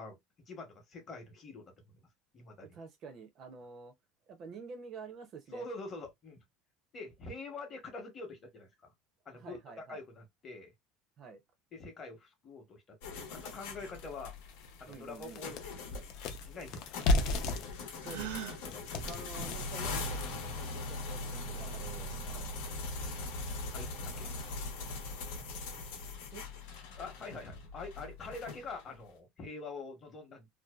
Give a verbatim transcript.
一番とか世界のヒーローだと思います。今だに。確かに、あのー、やっぱ人間味がありますしね。そうそうそうそう、うん。で、平和で片付けようとしたじゃないですか。あの、仲良くなって、はい、で、世界を救おうとしたっていう、あの考え方は、あの、ドラゴンボールにないんですか。そうです。あのー、あ、はいはいはい。あれ、あれ彼だけがあの平和を望んだ